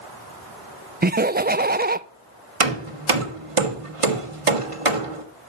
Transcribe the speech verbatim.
(no speech)